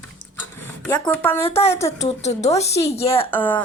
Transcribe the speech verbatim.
Як ви пам'ятаєте, тут досі є е,